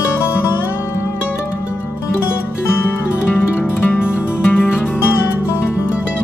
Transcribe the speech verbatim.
(no speech)